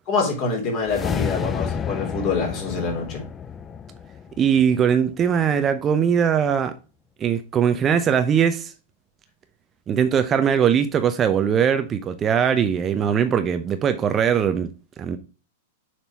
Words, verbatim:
¿Cómo haces con el tema de la comida cuando vas a jugar al fútbol a las once de la noche? Y con el tema de la comida, eh, como en general es a las diez, intento dejarme algo listo, cosa de volver, picotear y e irme a dormir, porque después de correr,